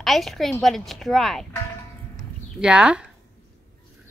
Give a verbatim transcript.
ice cream, but it's dry. Yeah?